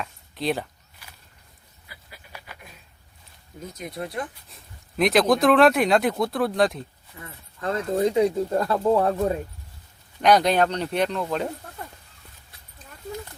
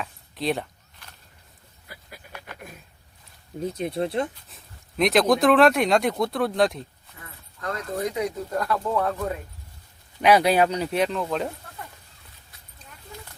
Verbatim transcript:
કેરા નીચે જોજો, નીચે કૂતરું નથી, નથી કૂતરું જ નથી. હવે તો હોય તો તું તો આ બહુ આગો રહી ના, કઈ આપણને ફેર ન પડે.